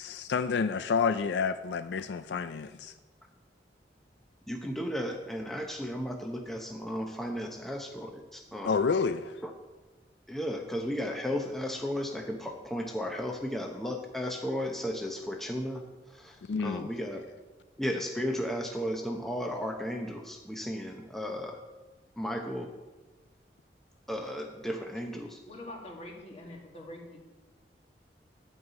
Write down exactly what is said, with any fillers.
something astrology app like based on finance. You can do that, and actually, I'm about to look at some um, finance asteroids. Um, oh, really? Yeah, because we got health asteroids that can po- point to our health. We got luck asteroids such as Fortuna. Mm. Um, we got yeah the spiritual asteroids. Them all the archangels. We seeing uh, Michael, uh, different angels. What about the Reiki and the Reiki?